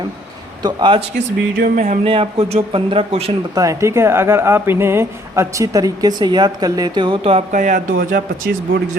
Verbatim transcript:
तो आज की इस वीडियो में हमने आपको जो पंद्रह क्वेश्चन बताए, ठीक है, अगर आप इन्हें अच्छी तरीके से याद कर लेते हो तो आपका याद दो हज़ार पच्चीस बोर्ड